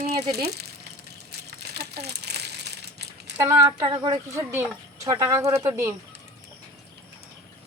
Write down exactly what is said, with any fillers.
নিয়েছে ডিম আট টাকা কেন আট টাকা করে কিসের ডিম ছ টাকা করে তো ডিম